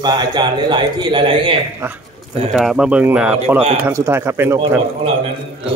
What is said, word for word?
มาอาจารย์หลายๆที่หลายๆแง่อ่ะบรรยากาศมาเบิ่งหน้าพอหลอดเป็นครั้งสุดท้ายครับเป็นนกครับของเรานั้น